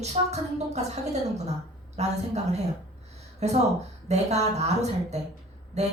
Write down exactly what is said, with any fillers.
추악한 행동까지 하게 되는구나 라는 생각을 해요. 그래서 내가 나로 살 때